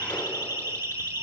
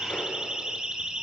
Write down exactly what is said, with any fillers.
(no speech)